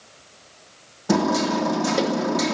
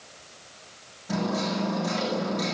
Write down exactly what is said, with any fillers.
(no speech)